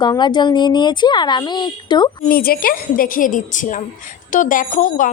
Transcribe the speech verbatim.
গঙ্গার জল নিয়ে নিয়েছি আর আমি একটু নিজেকে দেখিয়ে দিচ্ছিলাম। তো দেখো